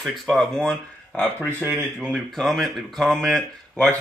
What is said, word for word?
six five one. I appreciate it. If you want to leave a comment, leave a comment. Like,